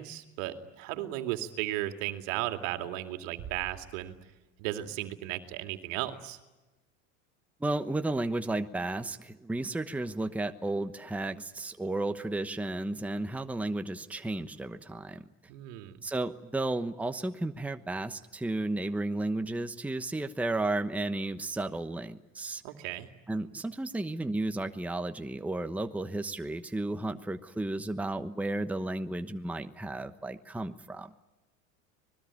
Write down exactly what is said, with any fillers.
Thanks, but how do linguists figure things out about a language like Basque when it doesn't seem to connect to anything else? Well, with a language like Basque, researchers look at old texts, oral traditions, and how the language has changed over time. Hmm. So they'll also compare Basque to neighboring languages to see if there are any subtle links. Okay. And sometimes they even use archaeology or local history to hunt for clues about where the language might have like come from.